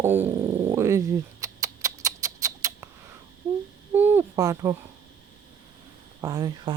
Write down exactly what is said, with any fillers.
โอ้ยอู้ปลาโถปลาเลยปลา